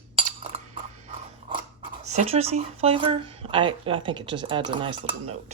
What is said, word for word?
citrusy flavor. I, I think it just adds a nice little note.